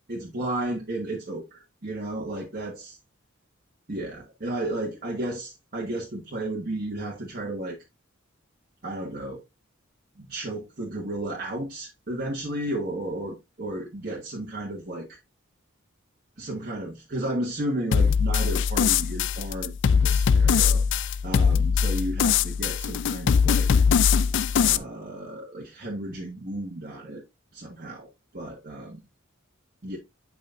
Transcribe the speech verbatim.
it's blind and it's over. You know, like that's yeah. And I like I guess I guess the play would be you'd have to try to like I don't know choke the gorilla out eventually, or or or get some kind of like some kind of because I'm assuming like neither party is armed in this scenario, um, so you'd have to get some kind of like uh, like hemorrhaging wound on it somehow. But um, yeah,